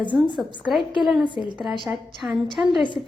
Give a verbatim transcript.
अजून सबस्क्राईब केलं नसेल तर अशा छान छान रेसिपी